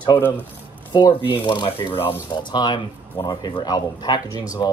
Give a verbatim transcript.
Totem for being one of my favorite albums of all time, one of my favorite album packagings of all